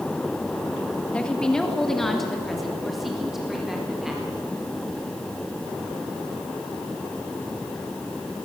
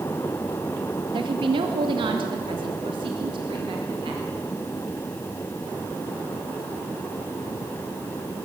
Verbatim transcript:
There can be no holding on to the present or seeking to bring back the past.